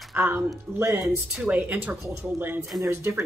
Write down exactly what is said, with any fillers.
um, lens to a intercultural lens, and there's different